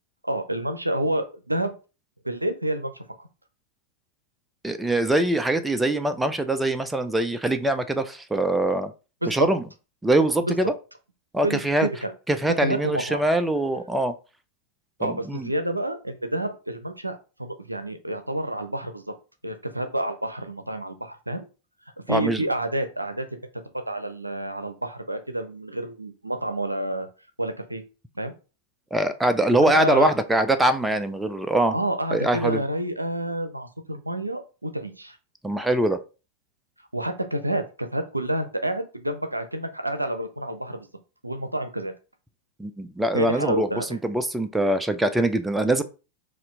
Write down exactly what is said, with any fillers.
آه، الممشى هو دهب بالليل هي الممشى فقط. ي ي زي حاجات إيه؟ زي م ممشى ده زي مثلًا زي خليج نعمة كده في في شرم؟ بالضبط، زيه بالضبط كده؟ بالضبط. آه زي كافيهات زي دهب، كافيهات على اليمين كافيهات وبحر. والشمال و آه. آه، طب بس إمم. الزيادة بقى إن دهب الممشى ف يعني يعتبر على البحر بالضبط، هي الكافيهات بقى على البحر، المطاعم على البحر، فاهم؟ آه في مش في قعدات، قعدات إن أنت تقعد على ال على البحر بقى كده من غير مطعم ولا ولا كافيه، فاهم؟ آآ قعدة اللي هو قعدة لوحدك، قعدات عامة يعني من غير آه، آه، قعدة أي أي حد كده رايقة مع صوت المَيّة وتعيش. طب ما حلو ده. وحتى الكافيهات، الكافيهات كلّها أنت قاعد جنبك أكنّك قاعد على بلكونة على البحر بالضبط، والمطاعم كذلك. إمم، لأ أنا الدنيا لازم أروح، بُص أنت بُص أنت شجعتني جدًا، أنا لازم